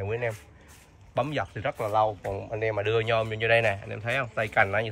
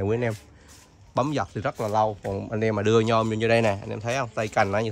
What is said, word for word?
quý anh em. Bấm giật thì rất là lâu, còn anh em mà đưa nhôm vô như đây nè, anh em thấy không, tay cành nó như